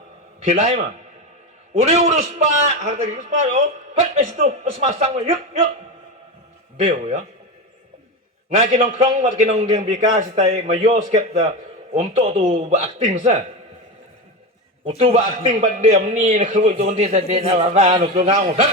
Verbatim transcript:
Pilay mah. Uli urus pa, harta urus pa, oh, hat es itu, pas masang, yuk, yuk, beo ya. Nga kinong krong, wat kinong ding bika, si tay mayos ket da, umto tu ba acting sa. Utu ba acting pad dia ni, nakruy tu kunti sa dia na ba, nukto nga, hat